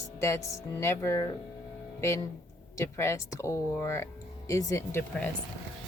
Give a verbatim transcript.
that's never been depressed or isn't depressed